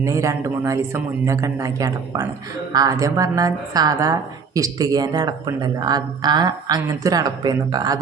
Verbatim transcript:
പിന്നെ രണ്ട് മൂന്നാല് ദിവസം മുന്നൊക്കെ ഉണ്ടാക്കിയ അടപ്പാണ്. ആദ്യം പറഞ്ഞാൽ സാധാ ഇഷ്ടികേൻ്റെ അടപ്പുണ്ടല്ലോ, അത് ആ അങ്ങനത്തെ ഒരു അടപ്പായിരുന്നു കേട്ടോ.